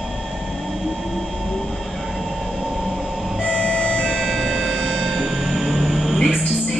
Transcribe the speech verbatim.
Next